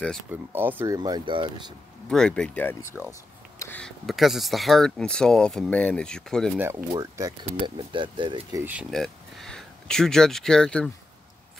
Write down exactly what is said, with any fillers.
this, but all three of my daughters are really big daddy's girls. Because it's the heart and soul of a man that you put in that work, that commitment, that dedication, that true judge character.